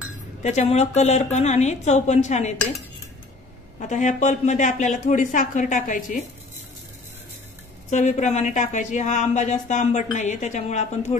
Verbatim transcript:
त्याच्यामुळे कलर पण आणि चव पण छान येते। आता ह्या पल्प मध्ये आपल्याला थोडी साखर टाकायची, चवीप्रमाणे टाकायची। हा आंबा जास्त आंबट नाहीये त्याच्यामुळे आपण थोडी